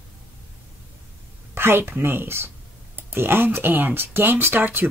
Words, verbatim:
Pipe maze. The end and game start to